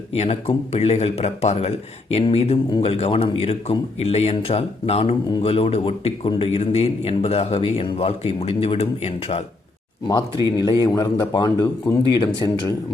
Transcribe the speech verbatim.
எனக்கும் பிள்ளைகள் பிறப்பார்கள். என் மீதும் உங்கள் கவனம் இருக்கும். இல்லையென்றால் நானும் உங்களோடு ஒட்டி கொண்டு இருந்தேன் என்பதாகவே என் வாழ்க்கை முடிந்துவிடும் என்றாள். மாத்ரியின் நிலையை உணர்ந்த பாண்டு குந்தியிடம் சென்று